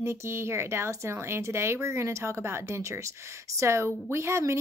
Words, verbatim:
Nikki here at Dallas Dental, and today we're going to talk about dentures. So we have many